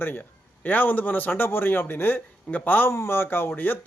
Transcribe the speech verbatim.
சரிங்க, ஏன் வந்து இப்போ சண்டை போடுறீங்க அப்படின்னு இங்கே பாமகவுடைய